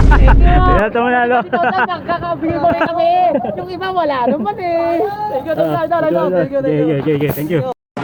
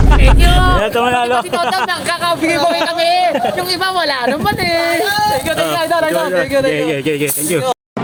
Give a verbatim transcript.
Ito manalo. Ikaw daw nagkakabigay mo kami. Yung iba wala naman eh. Thank you, thank you, thank you, thank you. Thank you, thank you.